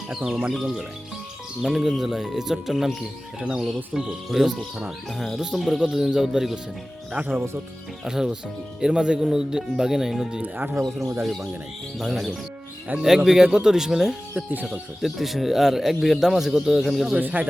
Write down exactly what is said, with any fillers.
এখন হলো মানিকগঞ্জ জেলায়। মানিকগঞ্জ জেলায়। এই চরটার নাম কি? এটার নাম হলো রুস্তমপুর, হরিরামপুর থানা। হ্যাঁ, রুস্তমপুরে কতদিন যাবত বাড়ি করছেন? আঠারো বছর। আঠারো বছর। এর মাঝে কোনো ভাগে নাই নদী? আঠারো বছরের মধ্যে আগে ভাঙে নাই। ভাঙে নাই। এক বিঘা কত রিস মেলে? তেত্রিশ শতাংশ। তেত্রিশ। আর এক বিঘার দাম আছে কত এখানকার? ষাট